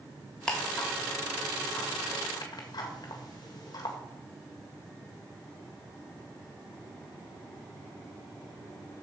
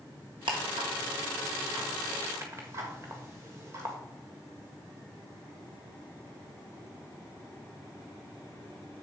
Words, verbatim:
(no speech)